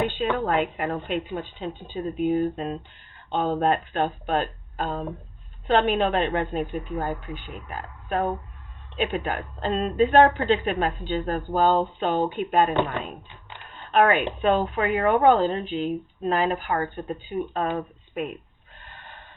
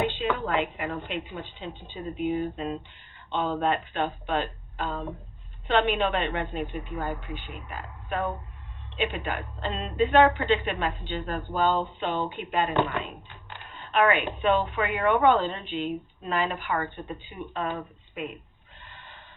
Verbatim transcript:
appreciate a like. I don't pay too much attention to the views and all of that stuff, but um, to let me know that it resonates with you, I appreciate that. So, if it does. And these are predictive messages as well, so keep that in mind. Alright, so for your overall energy, Nine of Hearts with the Two of Spades.